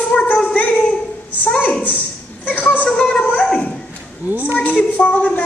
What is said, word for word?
support those dating sites. They cost a lot of money. Ooh. So I keep falling back.